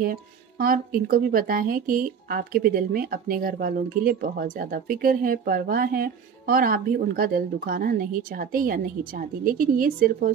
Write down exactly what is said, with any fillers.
है और इनको भी पता है कि आपके भी दिल में अपने घर वालों के लिए बहुत ज़्यादा फिक्र है, परवाह है और आप भी उनका दिल दुखाना नहीं चाहते या नहीं चाहती, लेकिन ये सिर्फ और